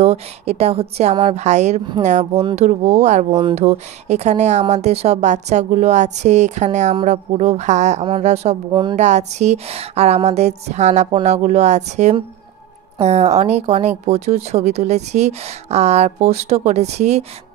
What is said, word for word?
তো এটা হচ্ছে আমার ভাইয়ের বন্ধুর বউ আর বন্ধু। এখানে আমাদের সব বাচ্চাগুলো আছে, এখানে আমরা পুরো ভাই আমরা সব বোনরা আছি আর আমাদের ছানাপোনাগুলো আছে। অনেক অনেক প্রচুর ছবি তুলেছি আর পোস্টও করেছি।